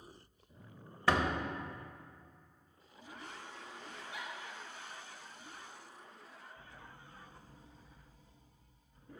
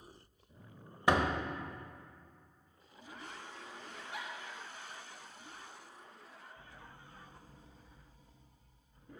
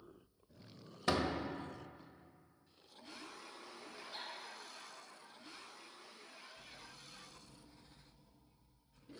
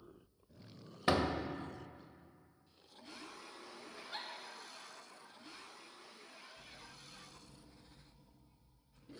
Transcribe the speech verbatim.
(no speech)